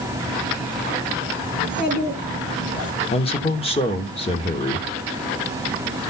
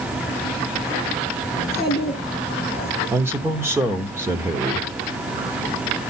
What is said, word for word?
"I suppose so," said Harry.